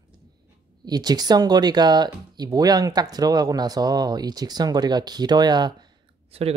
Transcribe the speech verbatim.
이 직선거리가 이 모양 딱 들어가고 나서 이 직선거리가 길어야 소리가